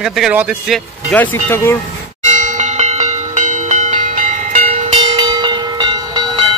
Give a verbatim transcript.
এখান থেকে রথ এসছে। জয় শিব ঠাকুর।